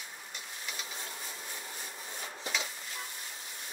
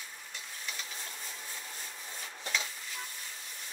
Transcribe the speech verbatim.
(no speech)